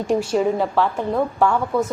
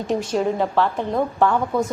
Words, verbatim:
ఇటు షేడున్న పాత్రలో బావ కోసం